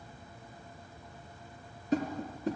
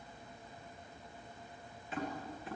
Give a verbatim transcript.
(no speech)